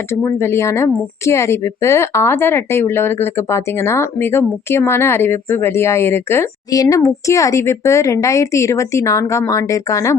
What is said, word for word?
சற்று முன் வெளியான முக்கிய அறிவிப்பு. ஆதார் அட்டை உள்ளவர்களுக்கு பார்த்தீங்கன்னா மிக முக்கியமான அறிவிப்பு வெளியாயிருக்கு. இது என்ன முக்கிய அறிவிப்பு? ரெண்டாயிரத்தி இருபத்தி நான்காம் ஆண்டிற்கான